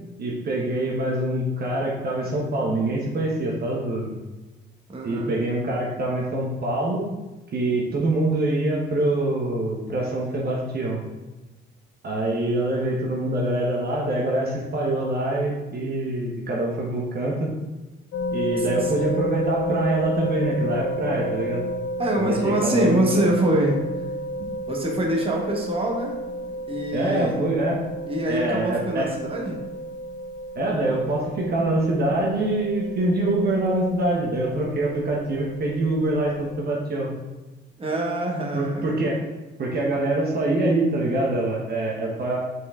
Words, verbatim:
e peguei mais um cara que tava em São Paulo. Ninguém se conhecia, só as duas. E Aham. peguei um cara que tava em São Paulo, que todo mundo ia pro, pra São Sebastião. Aí eu levei todo mundo, a galera lá, daí a galera se espalhou lá e, e cada um foi pra um canto. E daí eu pude aproveitar a praia lá também, né? Que lá é praia, tá ligado? É, mas como Deixei cada assim um você com. foi? Você foi deixar o pessoal, né? É, eu fui, E, é. e aí acabou É, ficando na é, cidade? é, daí eu posso ficar na cidade e fiz de Uber lá na cidade. Daí eu troquei o aplicativo e fiquei de Uber lá em São Sebastião. Por, Ah, por quê? Porque a galera só ia aí, tá ligado? Ela- É, é só